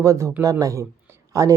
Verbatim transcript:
झोपणार नाही आणि